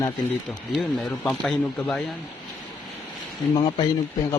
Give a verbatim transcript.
natin dito. Ayun, mayroon pang pahinog kabayan. May mga pahinog pa yung